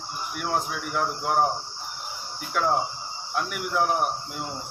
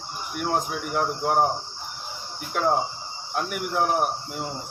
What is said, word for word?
శ్రీనివాస్ రెడ్డి గారి ద్వారా ఇక్కడ అన్ని విధాలా మేము